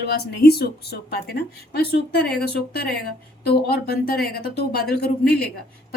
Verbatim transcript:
जलवास नहीं सोख सोख पाते ना, मतलब सोखता रहेगा सोखता रहेगा तो और बनता रहेगा, तब तो वो बादल का रूप नहीं लेगा।